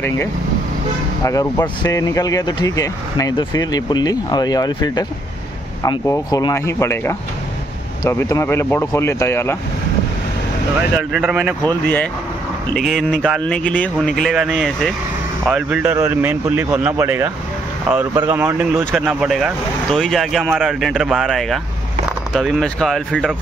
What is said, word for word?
करेंगे। अगर ऊपर से निकल गया तो ठीक है, नहीं तो फिर ये पुल्ली और ये ऑयल फिल्टर हमको खोलना ही पड़ेगा। तो अभी तो मैं पहले बोर्ड खोल लेता है वाला। तो भाई अल्टरनेटर मैंने खोल दिया है, लेकिन निकालने के लिए वो निकलेगा नहीं ऐसे। ऑयल फिल्टर और मेन पुल्ली खोलना पड़ेगा और ऊपर का माउंटिंग लूज करना पड़ेगा, तो ही जाके हमारा अल्टरनेटर बाहर आएगा। तो अभी मैं इसका ऑयल फिल्टर